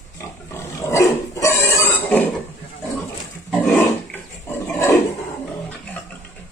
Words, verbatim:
(no speech)